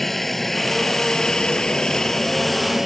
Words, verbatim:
(no speech)